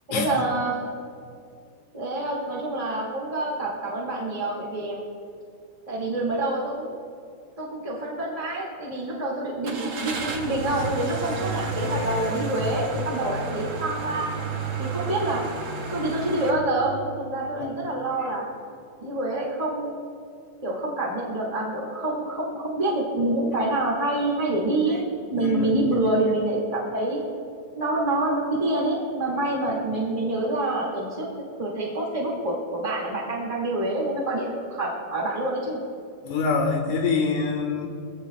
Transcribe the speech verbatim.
Bây giờ thế nói chung là cũng ờ, cảm cảm ơn bạn nhiều, tại vì tại vì lần mới đầu tôi cũng tôi cũng kiểu phân vân mãi, tại vì lúc đầu tôi định đi đi đi Ninh Bình đâu, thì tôi không chốt lại kế hoạch là đi Huế, thì bắt đầu lại đến hoang mang, thì không biết là tôi thì tôi chưa đi Huế bao giờ, thực ra tôi lại rất là lo là đi Huế lại không kiểu không cảm nhận được, à kiểu không không không biết được những cái nào hay hay để đi ấy. mình mình đi bừa thì mình lại cảm thấy nó nó nó phí tiền ấy, mà may mà mình mình nhớ ra tuần trước tôi thấy post Facebook của của bạn là bạn đang đang đi Huế, tôi gọi điện hỏi hỏi bạn luôn đấy chứ. Vâng, thế thì